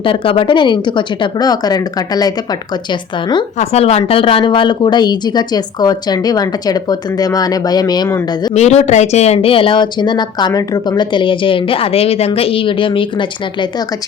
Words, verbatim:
ఉంటారు కాబట్టి నేను ఇంటికి వచ్చేటప్పుడు ఒక రెండు కట్టలు అయితే పట్టుకొచ్చేస్తాను. అసలు వంటలు రాని వాళ్ళు కూడా ఈజీగా చేసుకోవచ్చండి. వంట చెడిపోతుందేమో అనే భయం ఏమి ఉండదు. మీరు ట్రై చేయండి. ఎలా వచ్చిందో నాకు కామెంట్ రూపంలో తెలియజేయండి. అదే విధంగా ఈ వీడియో మీకు నచ్చినట్లయితే ఒక